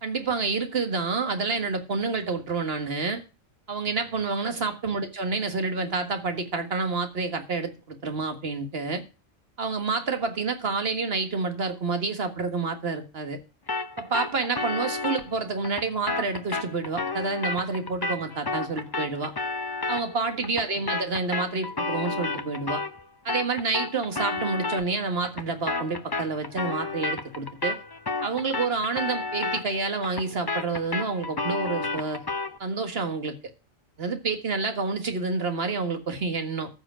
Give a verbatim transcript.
கண்டிப்பாங்க. இருக்குது தான். அதெல்லாம் என்னோட பொண்ணுங்கள்ட்ட உட்டுருவேன் நானு. அவங்க என்ன பண்ணுவாங்கன்னா, சாப்பிட்டு முடிச்சோனே நான் சொல்லிடுவேன், "தாத்தா, பாட்டி கரெக்டான மாத்திரைய கரெக்ட்டா எடுத்து குடுத்துருமா" அப்படின்ட்டு. அவங்க மாத்திரை பார்த்தீங்கன்னா, காலையிலயும் நைட்டு மட்டும் தான் இருக்கும். மதியம் சாப்பிடுறதுக்கு மாத்திரை இருக்காது. இப்ப பாப்பா என்ன பண்ணுவா, ஸ்கூலுக்கு போறதுக்கு முன்னாடி மாத்திரை எடுத்து வச்சுட்டு போயிடுவா. அதாவது இந்த மாத்திரைய போட்டுக்கோங்க தாத்தான்னு சொல்லிட்டு போயிடுவா. அவங்க பாட்டிட்டயும் அதே மாதிரி தான் இந்த மாத்திரைய போட்டுக்கோங்கன்னு சொல்லிட்டு போயிடுவா. அதே மாரி நைட்டும் அவங்க சாப்பிட்டு முடிச்சோனே, அந்த மாத்திரை டப்பா கொண்டு போய் பக்கத்துல வச்சு, அந்த மாத்திரைய எடுத்து குடுத்துட்டு, அவங்களுக்கு ஒரு ஆனந்தம் பேத்தி கையால வாங்கி சாப்பிடுறது வந்து அவங்களுக்கு அவ்ளோ ஒரு ச சந்தோஷம் அவங்களுக்கு. அதாவது பேத்தி நல்லா கவனிச்சுக்குதுன்ற மாரி அவங்களுக்கு ஒரு எண்ணம்.